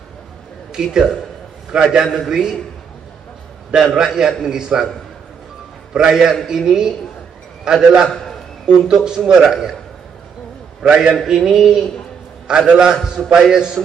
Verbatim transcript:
Kita, kerajaan negeri dan rakyat negeri Selangor. Perayaan ini adalah untuk semua rakyat. Perayaan ini adalah supaya semua